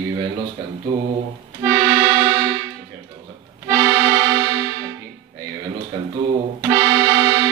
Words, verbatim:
Y ven los cantú. Por cierto, vamos a... Aquí, ahí ven los cantú.